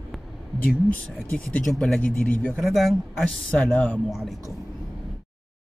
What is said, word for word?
Dunes. Okay, kita jumpa lagi di review akan datang. Assalamualaikum.